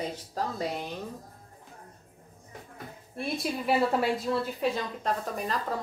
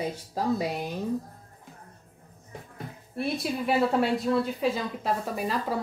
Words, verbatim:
também. E tive venda também de uma de feijão que tava também na promoção.